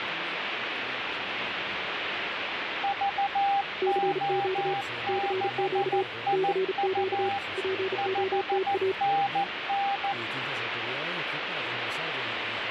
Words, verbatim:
(no speech)